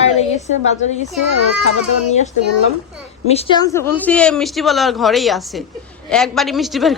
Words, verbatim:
বাইরে গেছে, বাজারে গেছে, ও খাবার দাবার নিয়ে আসতে বললাম। মিষ্টি আনছে বলছি, মিষ্টি বলার ঘরেই আছে, একবারই মিষ্টি বের